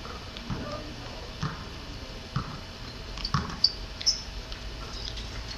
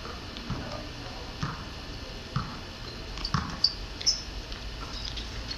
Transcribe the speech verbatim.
(no speech)